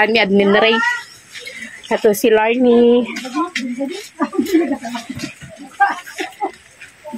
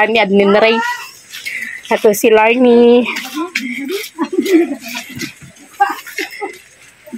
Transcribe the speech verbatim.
Ni admin Ray. Ato si Larnie.